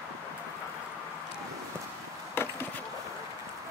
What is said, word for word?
(no speech)